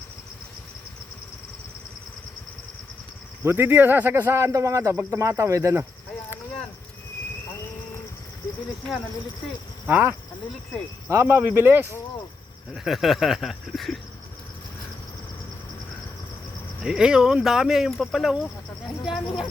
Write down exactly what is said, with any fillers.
Buti di sasagasaan to mga to pag tumatawid ano. Ay ano yan? Ang bibilis niya, naliliksi. Ha? Naliliksi. Ah, mabibilis? Oo. Eh, eh, oh, ang dami yung papala oh. Ang dami nga